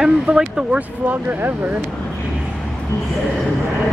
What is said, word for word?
I'm the, like the worst vlogger ever.